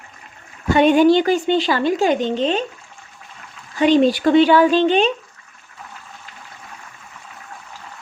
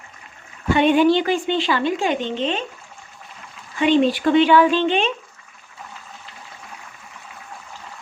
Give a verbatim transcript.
हरे धनिया को इसमें शामिल कर देंगे। हरी मिर्च को भी डाल देंगे।